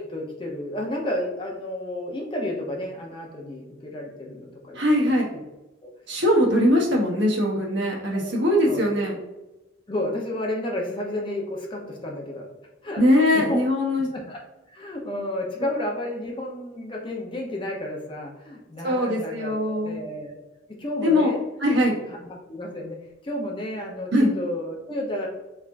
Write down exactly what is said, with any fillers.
と来てる、あ、なんか、あの、インタビューとかね、あの後に受けられてるのとかいうはいはい。のを見賞も取りましたもんね、将軍ね。あれすごいですそう、よね。そう、私もあれ見ながら久々にこうスカッとしたんだけど、日ね、日本本のしうん、近頃あまり日本がげん元気ないからさ、そうですなんなんだろうよ。ね。で、今日でももね、はいはい。はあ、すいませんね。今日もね、あの、ちょっはい。とトヨタ